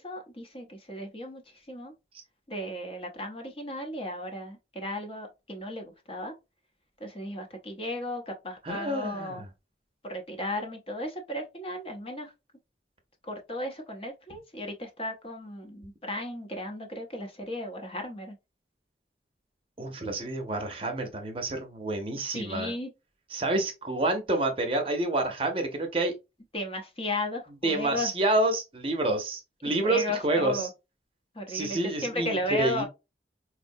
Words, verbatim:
eso dice que se desvió muchísimo de la trama original y ahora era algo que no le gustaba. Entonces dijo, hasta aquí llego, capaz pago Ah, por retirarme y todo eso, pero al final al menos cortó eso con Netflix y ahorita está con Prime creando creo que la serie de Warhammer. uf, la serie de Warhammer también va a ser buenísima. Sí, ¿Sabes cuánto material hay de Warhammer? Creo que hay demasiados juegos demasiados libros. y Libros y juegos, juegos. todo. Sí, Horrible. sí, Yo es siempre que lo increíble. veo